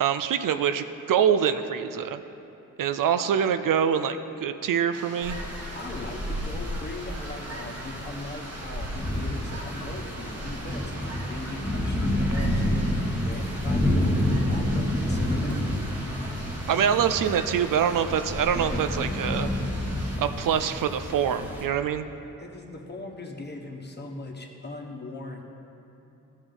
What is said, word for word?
Um, speaking of which, Golden Frieza is also gonna go in like good tier for me. I mean, I love seeing that too, but I don't know if that's I don't know if that's like a a plus for the form. You know what I mean? It's just, the form just gave him so much unworn